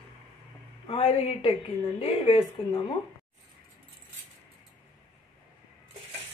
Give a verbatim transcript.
Oil heat ఎక్కిందండి, వేసుకుందాము.